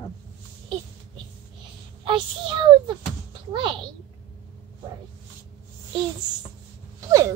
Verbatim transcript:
if, if I see how the play is blue.